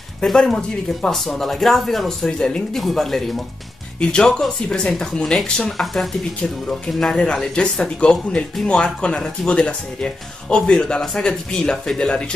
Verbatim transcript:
per vari motivi che passano dalla grafica allo storytelling di cui parleremo. Il gioco si presenta come un action a tratti picchiaduro che narrerà le gesta di Goku nel primo arco narrativo della serie, ovvero dalla saga di Pilaf e della ricerca